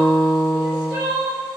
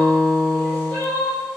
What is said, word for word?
(no speech)